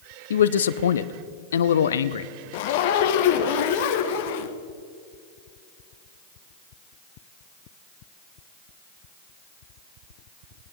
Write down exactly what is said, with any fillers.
He was disappointed and a little angry.